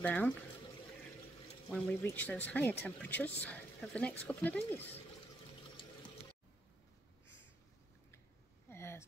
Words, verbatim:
down when we reach those higher temperatures of the next couple of days. There's